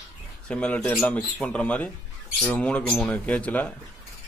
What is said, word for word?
செம்மல்லட்டு எல்லாம் மிக்ஸ் பண்ணுற மாதிரி இது மூணுக்கு மூணு கேஜில்